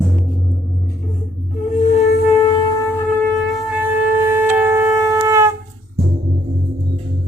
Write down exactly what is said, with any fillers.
(no speech)